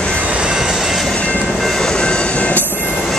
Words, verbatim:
(no speech)